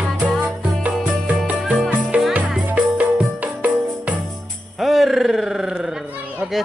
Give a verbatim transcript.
Oke,